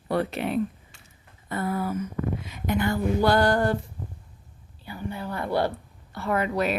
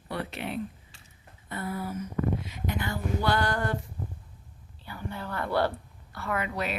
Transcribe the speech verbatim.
looking. Um, and I love, y'all know I love hardware.